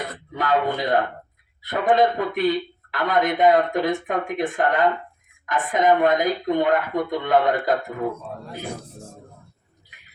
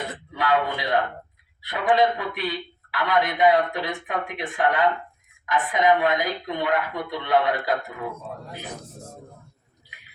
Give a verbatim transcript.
মা বোনেরা, সকলের প্রতি আমার হৃদয় অন্তরস্থল থেকে সালাম। আসসালামু আলাইকুম ওয়া রাহমাতুল্লাহি ওয়া বারাকাতুহু।